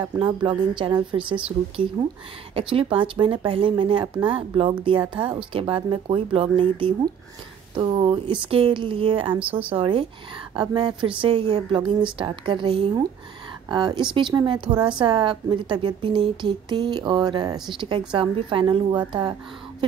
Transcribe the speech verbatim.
अपना blogging channel फिर से शुरू की हूँ। एक्चुअली पाँच महीने पहले मैंने अपना ब्लॉग दिया था, उसके बाद मैं कोई ब्लॉग नहीं दी हूँ, तो इसके लिए आई एम सो सॉरी। अब मैं फिर से ये ब्लॉगिंग स्टार्ट कर रही हूँ। इस बीच में मैं थोड़ा सा, मेरी तबीयत भी नहीं ठीक थी और सिस्टी का एग्ज़ाम भी फाइनल हुआ था। फिर